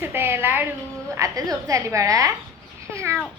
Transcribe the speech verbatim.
लाडू आता झोप झाली बाळा.